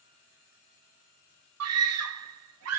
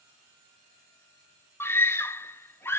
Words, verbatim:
(no speech)